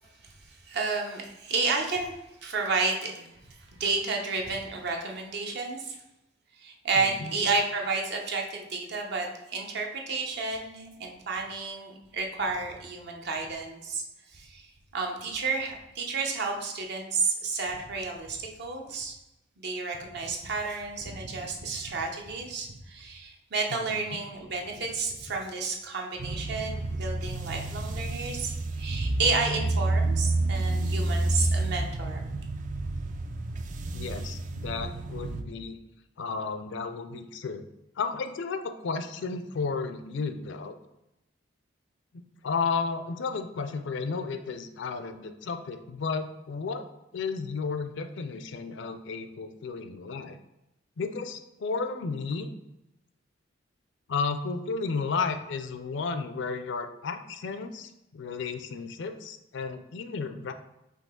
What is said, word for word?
Um, A I can provide data driven recommendations, and A I provides objective data, but interpretation and planning require human guidance. Um, teacher teachers help students set realistic goals. They recognize patterns and adjust strategies. Meta learning benefits from this combination, building lifelong learners. A I informs and humans mentor. Yes, that would be um, that would be true. Um, I do have a question for you though. Uh, I do have a question for you. I know it is out of the topic, but what is your definition of a fulfilling life? Because for me, a fulfilling life is one where your actions, relationships, and inner va-